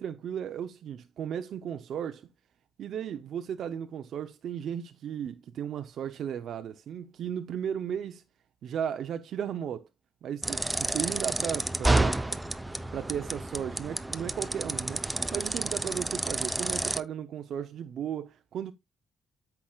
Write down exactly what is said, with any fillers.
tranquilo é, é o seguinte, começa um consórcio, e daí você tá ali no consórcio, tem gente que, que tem uma sorte elevada, assim, que no primeiro mês já, já tira a moto. Mas isso aí não dá pra, pra, pra ter essa sorte, não é, não é qualquer um, né? Mas o que que dá pra você fazer? Começa pagando um consórcio de boa, quando